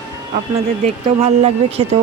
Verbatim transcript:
আপনাদের দেখতেও ভালো লাগবে, খেতেও